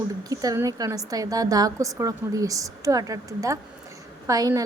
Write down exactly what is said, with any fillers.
ಹುಡುಗಿ ಥರನೇ ಕಾಣಿಸ್ತಾ ಇದ್ದ. ಅದು ಹಾಕಿಸ್ಕೊಳಕ್ಕೆ ನೋಡಿ ಎಷ್ಟು ಆಟ ಆಡ್ತಿದ್ದ. ಫೈನಲ್